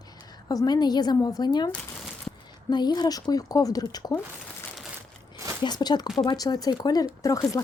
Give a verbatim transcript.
В мене є замовлення на іграшку і ковдручку. Я спочатку побачила цей колір, трохи